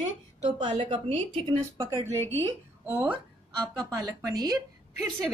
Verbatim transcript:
तो पालक अपनी थिकनेस पकड़ लेगी और आपका पालक पनीर फिर से